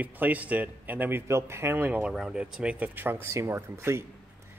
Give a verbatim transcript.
We've placed it, and then we've built paneling all around it to make the trunk seem more complete.